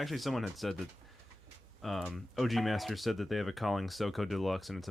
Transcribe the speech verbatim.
Actually, someone had said that um, O G Masters said that they have a Calling Soko Deluxe, and it's